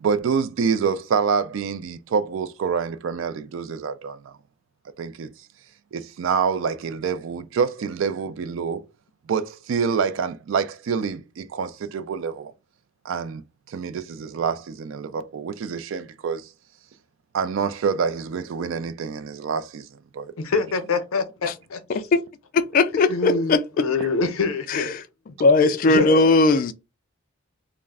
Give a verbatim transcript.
But those days of Salah being the top goal scorer in the Premier League, those days are done now. I think it's it's now like a level, just a level below, but still like an like still a, a considerable level. And to me, this is his last season in Liverpool, which is a shame because I'm not sure that he's going to win anything in his last season. But Maestro knows.